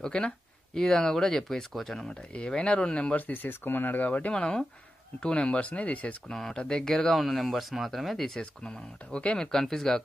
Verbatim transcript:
ఓకేనా. ఈ విధంగా కూడా చెప్పేసుకోవచ్చు అనమాట. ఏవైనా రెండు నెంబర్స్ తీసేసుకోమన్నాడు కాబట్టి మనం టూ నెంబర్స్ని తీసేసుకున్నాం అనమాట. దగ్గరగా ఉన్న నెంబర్స్ మాత్రమే తీసేసుకున్నాం అనమాట. ఓకే, మీరు కన్ఫ్యూజ్ కాక